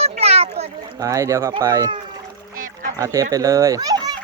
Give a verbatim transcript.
ไปเดี๋ยวเข้าไปอาเทไปเลย